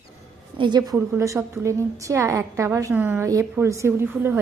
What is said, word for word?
এই যে ফুলগুলো সব তুলে নিচ্ছি, আর একটা আবার এ ফুল শিউলি ফুলও